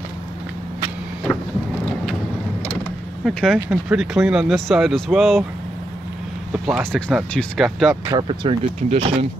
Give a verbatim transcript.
Okay, and pretty clean on this side as well. The plastic's not too scuffed up, carpets are in good condition.